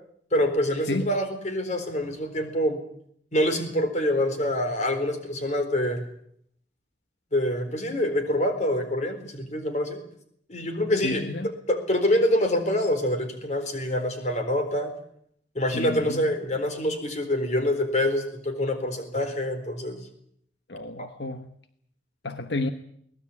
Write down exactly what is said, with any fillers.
pero pues en ese sí. trabajo que ellos hacen al mismo tiempo no les importa llevarse a algunas personas de, de pues sí, de, de corbata o de corriente, si le quieres llamar así. Y yo creo que sí, sí. pero también es lo mejor pagado, o sea, derecho penal sí ganas una la nota. Imagínate, sí. no sé, ganas unos juicios de millones de pesos, te toca un porcentaje, entonces... Oh, bastante bien.